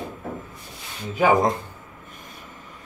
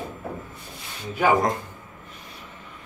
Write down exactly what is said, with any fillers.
Ciao, no?